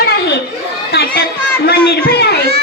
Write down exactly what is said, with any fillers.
आहे, काटक व निर्भय आहे.